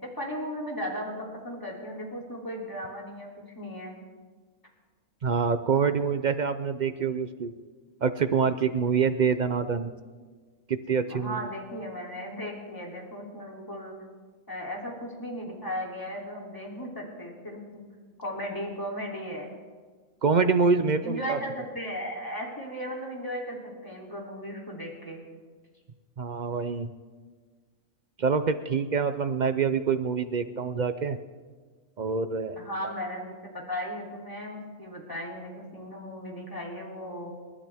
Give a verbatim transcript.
Funny movie में ज्यादा मतलब पसंद करती हूँ, देखो उसमें कोई ड्रामा नहीं है, कुछ नहीं है। हाँ कॉमेडी मूवी जैसे आपने देखी होगी उसकी, अक्षय कुमार की एक मूवी है दे दनादन, कितनी अच्छी हाँ मूवी। देखी है मैंने, देखी है, देखो उसमें बिल्कुल अ, ऐसा कुछ भी नहीं दिखाया गया है जो हम देख नहीं सकते, सिर्फ कॉमेडी कॉमेडी है। कॉमेडी मूवीज मेरे को भी इंजॉय कर काफी सकते हैं, ऐसे भी है मतलब इंजॉय कर सकते हैं इनको मूवीज को देख के। हाँ वही। चलो फिर ठीक है, मतलब मैं भी अभी कोई मूवी देखता हूँ जाके। और हाँ मैंने जैसे बताई है तुम्हें, उसकी बताई है, देखो सिंघम मूवी दिखाई है वो